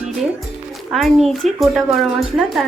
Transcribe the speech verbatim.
জিরে আর নিয়েছি গোটা গরম মশলা, তার